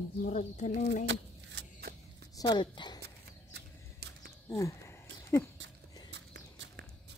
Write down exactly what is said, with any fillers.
Murag kanang na salt. Ah.